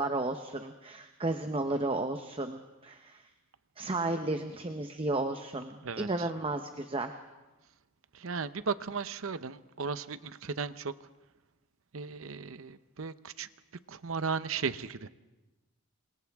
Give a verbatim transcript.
olsun, gazinoları olsun, sahillerin temizliği olsun. Evet. İnanılmaz güzel. Yani bir bakıma şöyle, orası bir ülkeden çok ee, böyle küçük bir kumarhane şehri gibi.